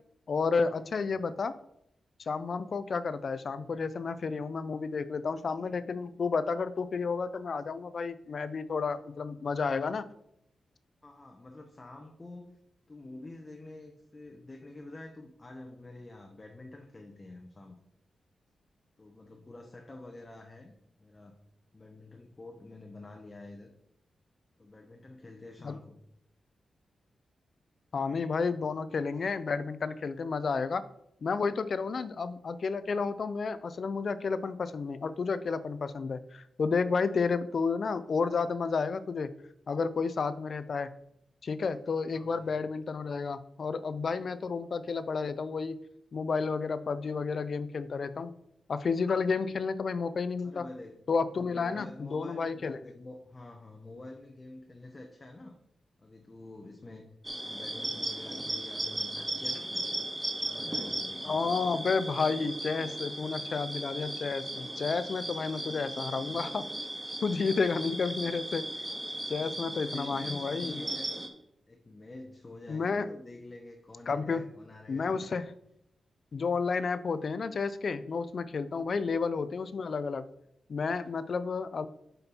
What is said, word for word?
और अच्छा ये बता, शाम वाम को क्या करता है? शाम को जैसे मैं फ्री हूँ, मैं मूवी देख लेता हूँ शाम में, लेकिन तू बता, अगर तू फ्री होगा तो मैं आ जाऊंगा भाई, मैं भी थोड़ा मतलब मजा आएगा ना। हाँ हाँ, मतलब शाम को तू मूवीज देखने से देखने के बजाय तू आज मेरे यहाँ बैडमिंटन खेलते हैं हम शाम को। तो मतलब पूरा सेटअप वगैरह है मेरा। बैडमिंटन कोर्ट मैंने बना लिया है इधर। तो बैडमिंटन खेलते हैं शाम को। हाँ नहीं भाई, दोनों खेलेंगे, बैडमिंटन खेलते मजा आएगा। मैं वही तो कह रहा हूँ ना, अब अकेला अकेला होता हूँ मैं, असल में मुझे अकेलापन पसंद नहीं, और तुझे अकेलापन पसंद है। तो देख भाई, तेरे तू ना और ज्यादा मजा आएगा तुझे अगर कोई साथ में रहता है। ठीक है, तो एक बार हाँ बैडमिंटन हो जाएगा। और अब भाई मैं तो रूम पे अकेला पड़ा रहता हूँ, वही मोबाइल वगैरह पबजी वगैरह गेम खेलता रहता हूँ। अब फिजिकल गेम खेलने का भाई मौका ही नहीं अरे मिलता। भाई देख, तो अब तू मिला है ना, मोबाइल दोनों मोबाइल भाई में खेलेंगे। देख मो, हाँ हाँ, मोबाइल में गेम खेलने से अच्छा है ना। अभी तू इसमें बैडमिंटन वगैरह खेल, या फिर मेरे साथ चेस खेल। क्या मजा आएगा तुझे। हाँ बे भाई, चेस तूने अच्छा याद दिला दिया। चेस चेस में तो भाई मैं तुझे ऐसा हराऊंगा तू जीतेगा नहीं कभी मेरे से। चेस में तो इतना ठीक माहिर है हूँ भाई। ठीक है। एक मैच हो मैं जाएगा तो देख लेंगे कौन जीता है कौन कंप्यूटर मैं हारेगा। उससे, जो ऑनलाइन ऐप होते हैं ना चेस के, मैं उसमें खेलता हूँ भाई, लेवल होते हैं उसमें अलग अलग। मैं मतलब अब